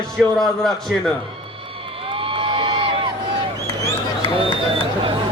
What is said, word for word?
Shivraj राक्षेनं